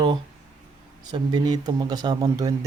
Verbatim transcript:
San Benito, mag-asamang duwende.